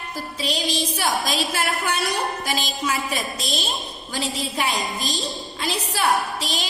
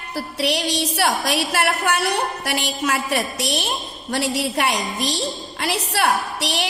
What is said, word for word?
તો ત્રેવીસ કઈ રીતના લખવાનું? તને એક માત્ર તે વને દીર્ઘાય વી અને સ તે